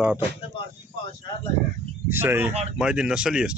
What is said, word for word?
सही मज की नस्ल ही